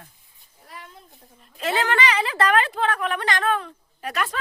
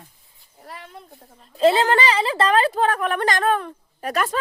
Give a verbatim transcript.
এলে মানে এলে দাবাড়িত পড়া কল আমি নানং গাছ